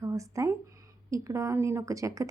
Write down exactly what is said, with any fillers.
వస్తాయి. ఇక్కడ నేను ఒక చెక్క